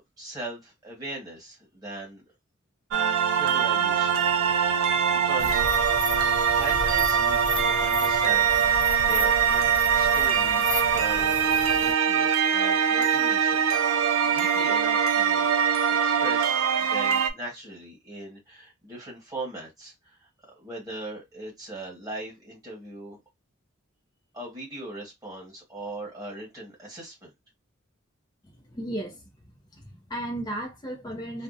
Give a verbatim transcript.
self awareness than memorization because candidates need to understand their own stories, strengths, weakness, and motivations deeply enough to express them naturally in different formats, uh, whether it's a live interview, a video response, or a written assessment. Yes, and that self awareness